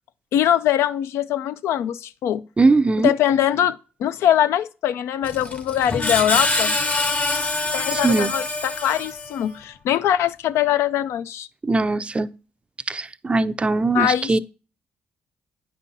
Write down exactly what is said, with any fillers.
E no verão, os dias são muito longos. Tipo, Uhum. dependendo, não sei, lá na Espanha, né? Mas alguns lugares da Europa, dez horas da Sim. noite tá claríssimo. Nem parece que é dez horas da noite. Nossa. Ah, então acho Aí, que